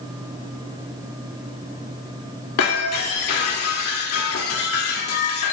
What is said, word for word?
(no speech)